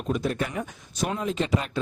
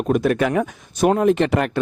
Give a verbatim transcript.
கொடுத்துருக்காங்க. சோனாலிகா டிராக்டர்